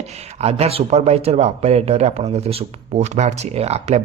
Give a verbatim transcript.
आधार supervisor बा operator आपन post बाहर आप्लाय